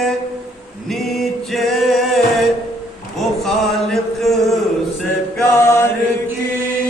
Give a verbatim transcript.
नीचे वो खालिक से प्यार की